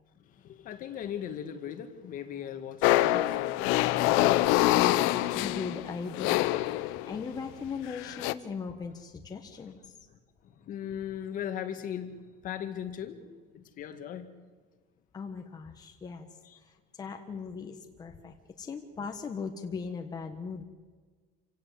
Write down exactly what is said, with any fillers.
I think I need a little breather. Maybe I'll watch it. Good idea. Any recommendations? I'm open to suggestions. Hmm. Well, have you seen Paddington two? It's pure joy. Oh my gosh, yes. That movie is perfect. It's impossible to be in a bad mood.